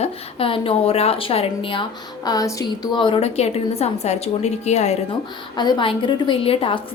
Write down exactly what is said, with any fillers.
നോറ, ശരണ്യ, ശ്രീതു അവരോടൊക്കെ ആയിട്ട് ഇരുന്ന് സംസാരിച്ചു കൊണ്ടിരിക്കുകയായിരുന്നു. അത് ഭയങ്കര ഒരു വലിയ ടാസ്ക്